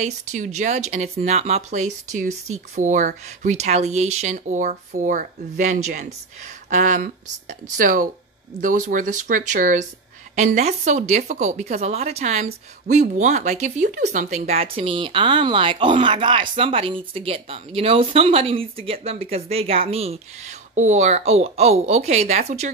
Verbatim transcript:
place to judge, and it's not my place to seek for retaliation or for vengeance. Um, so those were the scriptures. And that's so difficult because a lot of times we want, like, if you do something bad to me, I'm like, oh my gosh, somebody needs to get them. You know, somebody needs to get them because they got me. Or, oh, oh, okay, that's what you're